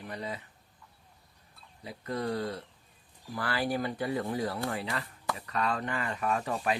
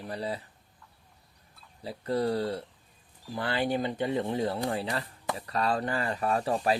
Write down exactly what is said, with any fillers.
มาเลยแล้วก็ไม้นี่มันจะเหลืองๆหน่อยนะแต่คราวหน้าคราวต่อไป